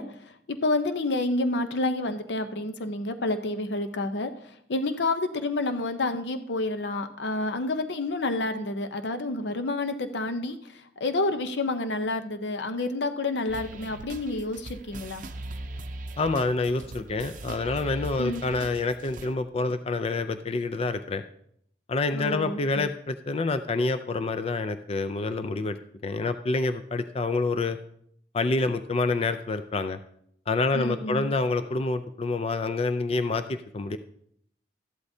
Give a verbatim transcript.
இப்ப வந்து நீங்க இங்க மாற்றலாகி வந்துட்டேன் அப்படின்னு சொன்னீங்க, பல தேவைகளுக்காக. என்னைக்காவது திரும்ப நம்ம வந்து அங்கேயே போயிரலாம். அ அங்க வந்து இன்னும் நல்லா இருந்தது. அதாவது உங்க வருமானத்த தாண்டி ஏதோ ஒரு விஷயம் அங்க நல்லா இருந்தது. அங்க இருந்தா கூட நல்லா இருக்குமே அப்படின்னு நீங்க யோசிச்சிருக்கீங்களா? ஆமா. அது நான் யோசிச்சிருக்கேன். அதனால நான் இன்னும் ம். அதுக்கான எனக்குன்னு திரும்ப போறதுக்கான வேலைவாய்ப்ப தேடிக்கிட்டு தான் இருக்கிறேன். ஆனா இந்த ஓ! இடம் அப்படி வேலை சரி. கிடைச்சதுன்னா, நான் தனியா போற மாரி தான் எனக்கு முதல்ல முடிவு எடுத்திருக்கேன். ஏன்னா பிள்ளைங்க இப்ப படிச்சு அவங்களும் ஒரு பள்ளியில முக்கியமான நேரத்தில இருக்கிறாங்க. அதனால நம்ம ம், ம். தொடர்ந்து அவங்கள குடும்பம் விட்டு குடும்பமா அங்க இங்கேயும் மாத்திட்டு இருக்க முடியாது.